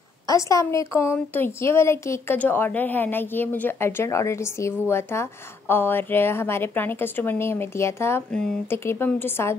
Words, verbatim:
अस्सलाम वालेकुम। तो ये वाला केक का जो ऑर्डर है ना, ये मुझे अर्जेंट ऑर्डर रिसीव हुआ था और हमारे पुराने कस्टमर ने हमें दिया था। तकरीबन मुझे सात